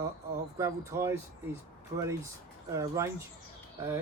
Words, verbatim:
of gravel tyres is Pirelli's uh, range. Uh,